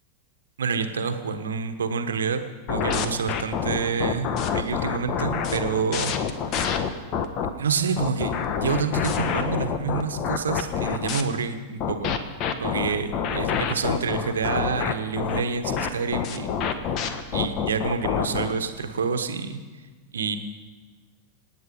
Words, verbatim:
Bueno, yo estaba jugando un poco en realidad, porque me puse bastante pique últimamente, pero no sé, como que llevo tanto tiempo jugando las mismas cosas que ya me aburrí un poco. Como que me pasé entre el G T A, el League of Legends, el Skyrim, y, y ya como que no salgo de esos tres juegos y, y